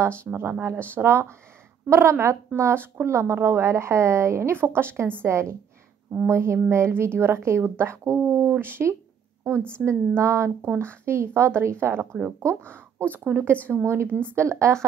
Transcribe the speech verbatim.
مرة مع العشرة، مرة مع اثناش، كل مرة وعلى يعني فوقاش كنسالي. المهم الفيديو راه كيوضح كلشي، ونتمنى نكون خفيفة ظريفة على قلوبكم وتكونوا كتفهموني بالنسبة للآخر.